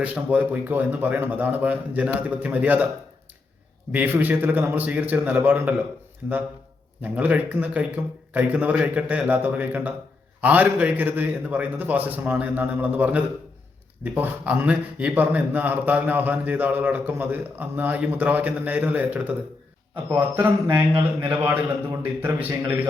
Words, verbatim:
ഇഷ്ടം പോലെ പൊയ്ക്കോ എന്ന് പറയണം. അതാണ് ജനാധിപത്യ മര്യാദ. ബീഫ് വിഷയത്തിലൊക്കെ നമ്മൾ സ്വീകരിച്ചൊരു നിലപാടുണ്ടല്ലോ, എന്താ ഞങ്ങൾ കഴിക്കുന്ന കഴിക്കും കഴിക്കുന്നവർ കഴിക്കട്ടെ, അല്ലാത്തവർ കഴിക്കണ്ട, ആരും കഴിക്കരുത് എന്ന് പറയുന്നത് ഫാസിസമാണ് എന്നാണ് നമ്മളന്ന് പറഞ്ഞത്. ഇതിപ്പോൾ അന്ന് ഈ പറഞ്ഞ ഇന്ന് ഹർത്താലിന് ആഹ്വാനം ചെയ്ത ആളുകളടക്കം അത് അന്ന് ആ ഈ മുദ്രാവാക്യം തന്നെ ആയിരുന്നല്ലോ ഏറ്റെടുത്തത്. അപ്പോൾ അത്തരം നയങ്ങൾ നിലപാടുകൾ എന്തുകൊണ്ട് ഇത്തരം വിഷയങ്ങളിൽ